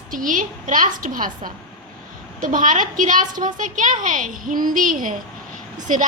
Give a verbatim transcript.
राष्ट्रीय राष्ट्रभाषा। तो भारत की राष्ट्रभाषा क्या है? हिंदी है। इसे